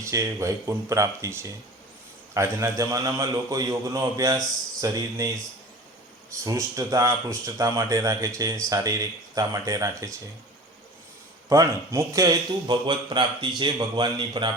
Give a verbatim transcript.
છે, વૈકુંઠ પ્રાપ્તિ છે. આજના જમાનામાં લોકો યોગનો અભ્યાસ શરીરની સૃષ્ટતા પૃષ્ઠતા માટે રાખે છે, શારીરિકતા માટે રાખે છે, પણ મુખ્ય હેતુ ભગવત પ્રાપ્તિ છે, ભગવાનની પ્રાપ્તિ.